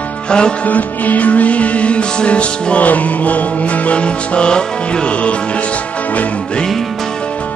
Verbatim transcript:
How could he resist one moment of your bliss when they